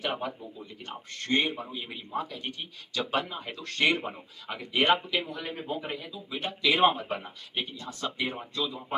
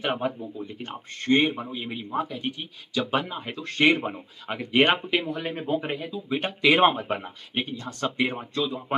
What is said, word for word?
तरह मत बोको, लेकिन आप शेर बनो। ये मेरी माँ कहती थी, जब बनना है तो शेर बनो। अगर गेरा कुत्ते मोहल्ले में भौंक रहे हैं तो बेटा तेरवा मत बनना, लेकिन यहाँ सब तेरवा चौदवा